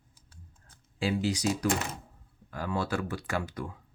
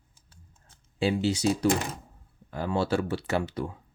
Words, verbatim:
M B C two, uh, Motor Bootcamp two.